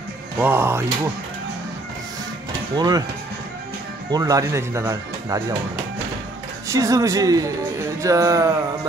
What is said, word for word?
와 이거 오늘 오늘 날이네 진짜 날 날이야 오늘. 시승시 자